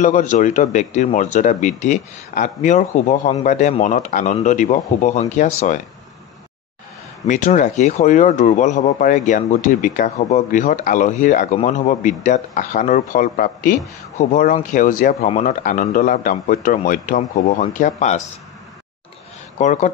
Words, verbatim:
লগত জড়িত ব্যক্তিৰ মৰ্যাদা বৃদ্ধি আত্মীয়ৰ শুভ সংবাদে মনত আনন্দ দিব শুভ সংখ্যা ছয় মিথুন ৰাশি শৰীৰৰ দুৰ্বল হ'ব পাৰে জ্ঞান বুদ্ধিৰ বিকাশ হ'ব গৃহত আলহীৰ আগমন হ'ব বিদ্যাত আশানুৰ ফল প্ৰাপ্তি শুভ ৰং সেউজীয়া ভ্ৰমণত আনন্দ লাভ দাম্পত্যৰ মধ্যম শুভ সংখ্যা পাঁচ কৰ্কট